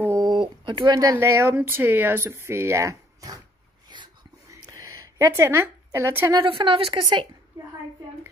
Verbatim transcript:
Oh, og du endda lave dem til os, Sofia. Jeg tænder. Eller tænder du for noget, vi skal se? Jeg har ikke fjernet.